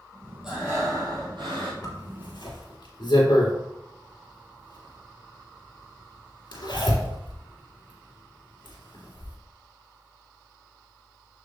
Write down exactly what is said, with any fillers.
Zipper.